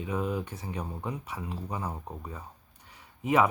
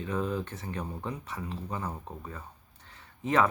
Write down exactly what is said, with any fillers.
이렇게 생겨 먹은 반구가 나올 거고요. 이